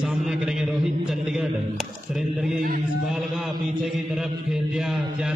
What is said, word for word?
सामना करेंगे रोहित चंडीगढ़। सुरेंद्र की इस बॉल का पीछे की तरफ खेल दिया।